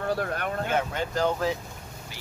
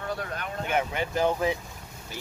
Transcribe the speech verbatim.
We got red velvet.